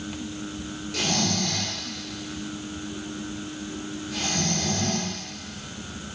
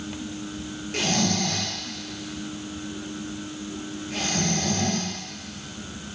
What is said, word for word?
(no speech)